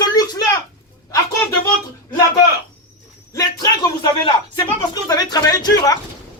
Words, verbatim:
ce luxe-là à cause de votre labeur. Les trains que vous avez là, c'est pas parce que vous avez travaillé dur, hein.